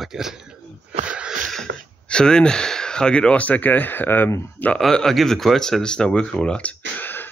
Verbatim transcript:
like it. So then I get asked, okay, um, I, I give the quote, so this is now working all out.